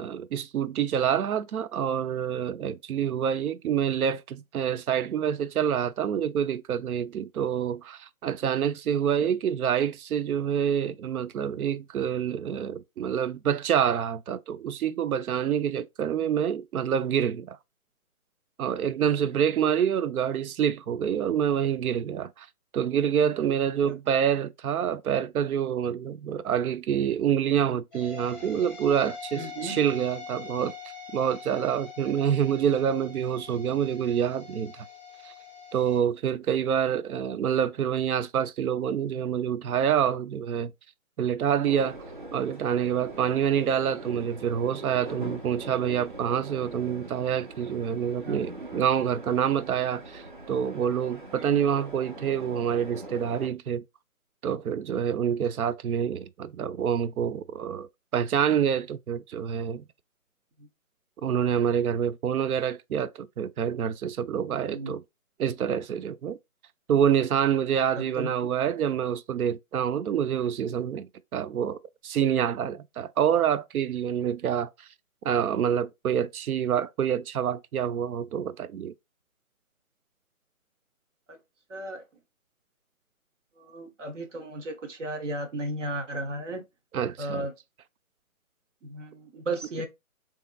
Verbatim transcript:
अ, scooty चला रहा था और एक्चुअली हुआ ये कि मैं लेफ्ट अ, साइड में वैसे चल रहा था, मुझे कोई दिक्कत नहीं थी। तो अचानक से हुआ ये कि राइट से जो है मतलब एक ल अ, मतलब बच्चा आ रहा था, तो उसी को बचाने के चक्कर में मैं मतलब गिर गया। और एकदम से ब्रेक मारी और गाड़ी स्लिप हो गई और मैं वहीं गिर गया। तो गिर गया तो मेरा जो पैर था, पैर का जो मतलब आगे की उँगलियाँ होती हैं यहाँ पे मतलब पूरा अच्छे से छिल गया था बहुत, बहुत ज़्यादा और फिर मैं मुझे लगा मैं बेहोश हो गया, मुझे कुछ याद नहीं था। तो फिर कई बार अ, मतलब फिर वहीं आस-पास के लोगों ने जो है मुझे उठाया और जो है लिटा दिया और लिटाने के बाद पानी-वानी डाला तो मुझे फिर होश आया तो मैंने पूछा भई आप कहाँ से हो? तो मैंने बताया कि जो है मैंने अपने गाँव घर का नाम बताया, तो वो लोग पता नहीं वहाँ कोई थे, वो हमारे रिश्तेदार ही थे। तो फिर जो है उनके साथ में मतलब वो हमको अ, पहचान गए तो फिर जो है उन्होंने हमारे घर में फ़ोन वगैरह किया तो फिर खैर घर से सब लोग आए तो इस तरह से जो है तो वो निशान मुझे आज भी बना हुआ है, जब मैं उसको देखता हूँ तो मुझे उसी समय का वो सीन याद आ जाता है। और आपके जीवन में क्या अ, मतलब कोई अच्छी वा कोई अच्छा वाक़या हुआ हो तो बताइए? अच्छा, तो अभी तो मुझे कुछ यार याद नहीं आ रहा है। अच्छा, अ, अच्छा। हुँ, बस ये